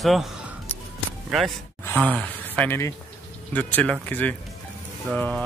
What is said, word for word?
So guys, finally দুধ ছিল কিছুই তো